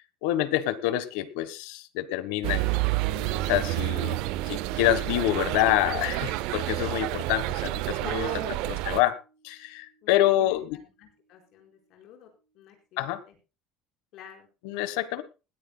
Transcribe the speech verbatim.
Obviamente hay factores que, pues, determinan, o sea, si si quedas vivo, ¿verdad? Porque eso es muy importante, o sea, muchas cosas hasta cuando se va. Ujú, Pero igual una situación de salud o un ajá, accidente, claro. mm, exactamente.